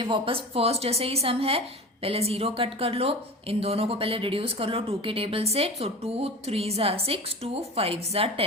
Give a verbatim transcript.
वापस फर्स्ट जैसे ही सम है, पहले जीरो कट कर लो, इन दोनों को पहले रिड्यूस कर लो टू के टेबल से। तो टू थ्री जा सिक्स, टू फाइव जा टेन।